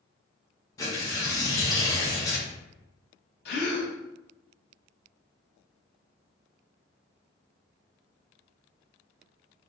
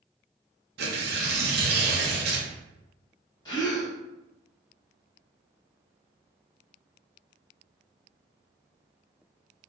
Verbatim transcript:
(no speech)